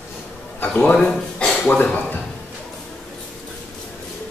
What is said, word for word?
A glória ou a derrota?